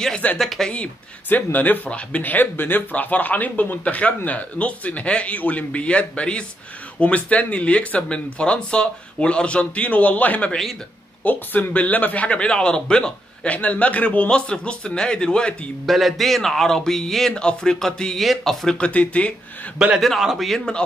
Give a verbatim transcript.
يحزق ده كئيب. سيبنا نفرح، بنحب نفرح، فرحانين بمنتخبنا نص نهائي اولمبياد باريس، ومستني اللي يكسب من فرنسا والارجنتين، والله ما بعيده، اقسم بالله ما في حاجه بعيده على ربنا. احنا المغرب ومصر في نص النهائي دلوقتي، بلدين عربيين افريقيتين افريقيتين بلدين عربيين من